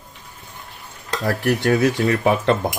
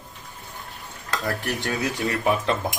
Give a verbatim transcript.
এক কেজি চিনি দিয়ে চিনির পাকটা